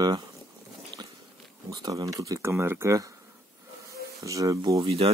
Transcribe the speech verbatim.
Ustawiam tutaj kamerkę, żeby było widać.